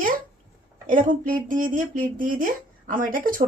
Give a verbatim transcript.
এরকম প্লেট দিয়ে দিয়ে প্লেট দিয়ে দিয়ে আমরা এটাকে ছোট